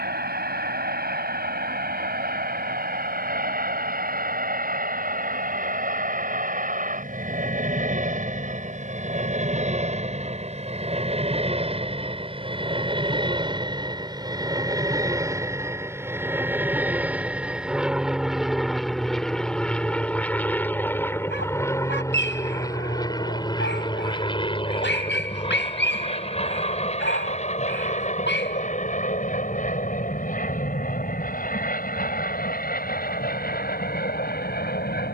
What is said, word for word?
(no speech)